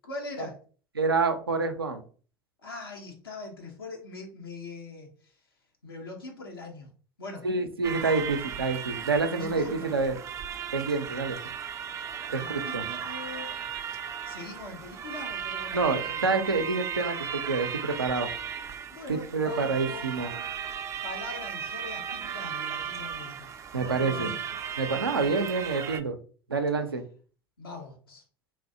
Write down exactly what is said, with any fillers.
¿Cuál era? Era Forrest Gump. Ay, estaba entre Forrest... Me, me, me bloqueé por el año. Bueno. Sí, sí, está difícil, está difícil. Dale la segunda difícil a ver. Pendiente, dale. Te escucho. ¿Seguimos en película? No, sabes que elige el tema que te quede, estoy preparado. Estoy preparadísimo. Palabras y jergas típicas de Latinoamérica. Me parece. Me pa no, bien, bien, me defiendo. Dale, lance. Vamos.